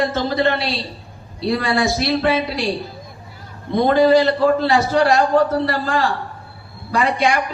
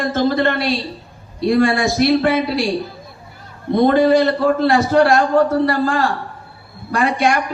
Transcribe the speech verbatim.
తొమ్మిదిలోని ఇది మన స్టీల్ ప్లాంట్ని మూడు వేల కోట్ల నష్టం రాబోతుందమ్మా మన క్యాపిటల్